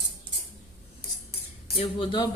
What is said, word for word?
Eu vou dobrar.